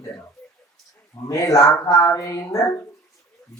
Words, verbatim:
මේ ලංකාවේ ඉන්න